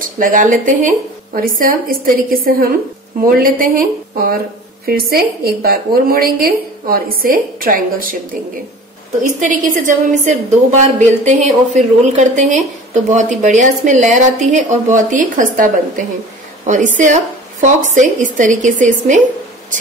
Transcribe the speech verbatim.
लगा लेते हैं और इसे हम इस तरीके से हम मोड़ लेते हैं और फिर से एक बार और मोड़ेंगे और इसे ट्रायंगल शेप देंगे। तो इस तरीके से जब हम इसे दो बार बेलते हैं और फिर रोल करते हैं तो बहुत ही बढ़िया इसमें लेयर आती है और बहुत ही खस्ता बनते हैं। और इसे अब फॉक से इस तरीके से इसमें